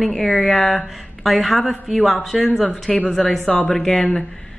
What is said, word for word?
area. I have a few options of tables that I saw, but again,